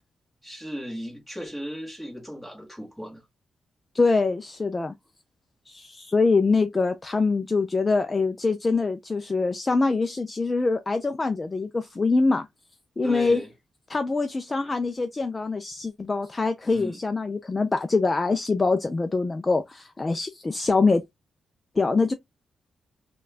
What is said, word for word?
是一确实是一个重大的突破呢。对，是的。所以那个他们就觉得，哎呦，这真的就是相当于是其实是癌症患者的一个福音嘛，因为对，他不会去伤害那些健康的细胞，他还可以嗯，相当于可能把这个癌细胞整个都能够呃消消灭掉，那就